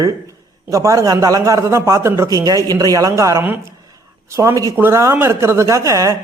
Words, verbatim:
இங்க பாருங்க, அந்த அலங்காரத்தை தான் பார்த்துட்டு இருக்கீங்க. இன்றைய அலங்காரம் சுவாமிக்கு குளிராம இருக்கிறதுக்காக